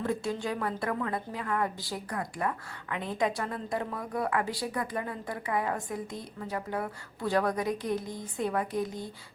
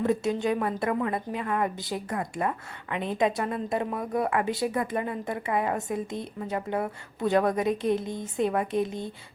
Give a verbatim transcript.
मृत्युंजय मंत्र म्हणत मी हा अभिषेक घातला आणि त्याच्यानंतर मग अभिषेक घातल्यानंतर काय असेल ती म्हणजे आपलं पूजा वगैरे केली, सेवा केली,